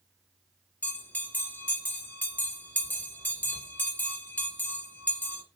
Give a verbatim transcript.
(no speech)